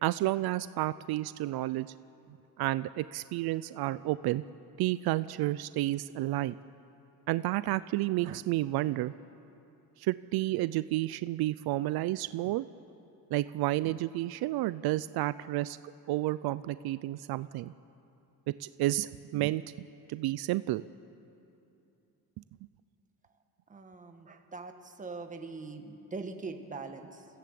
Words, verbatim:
As long as pathways to knowledge and experience are open, tea culture stays alive. And that actually makes me wonder, should tea education be formalized more, like wine education, or does that risk overcomplicating something which is meant to be simple? Um, that's a very delicate balance.